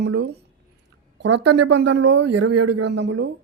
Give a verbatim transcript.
క్రొత్త నిబంధనలో ఇరవై ఏడు గ్రంథములు,